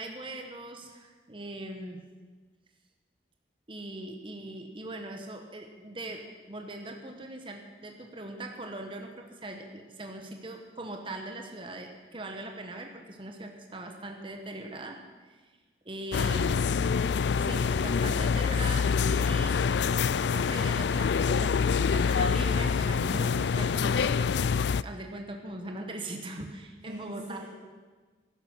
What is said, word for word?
hay vuelos, eh, y, y, y bueno, eso, de, volviendo al punto inicial de tu pregunta, Colón yo no creo que sea, sea un sitio como tal de la ciudad de, que valga la pena ver, porque es una ciudad que está bastante deteriorada. Eh, haz de cuenta como San Andresito en Bogotá.